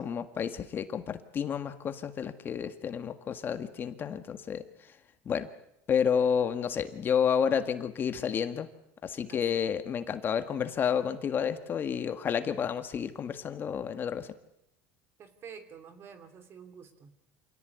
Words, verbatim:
somos países que compartimos más cosas de las que tenemos cosas distintas, entonces, bueno, pero no sé, yo ahora tengo que ir saliendo, así que me encantó haber conversado contigo de esto y ojalá que podamos seguir conversando en otra ocasión. Perfecto, nos vemos, ha sido un gusto.